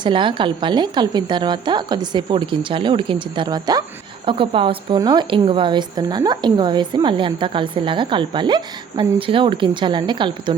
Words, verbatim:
ఇలా కలపాలి. కలిపిన తర్వాత కొద్దిసేపు ఉడికించాలి. ఉడికించిన తర్వాత ఒక పావు స్పూను ఇంగువ వేస్తున్నాను. ఇంగువ వేసి మళ్ళీ అంతా కలిసేలాగా కలపాలి. మంచిగా ఉడికించాలండి కలుపుతూ.